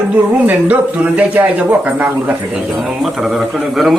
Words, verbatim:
room नाही डोकतो त्याच्या आईच्या बोकात नांगूर घातलं त्याच्या मग मात्र जरा कडे गरम